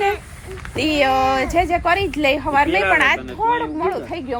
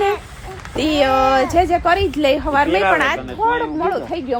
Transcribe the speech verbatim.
જે જે કરી જ લઈ સવારમાં, પણ આજ થોડુંક મોડું થઈ ગયું.